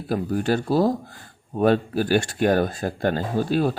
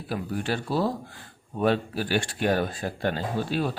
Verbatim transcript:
computer को work rest की आवश्यकता नहीं होती, वो